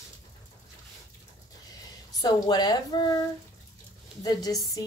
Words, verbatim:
So whatever the deceit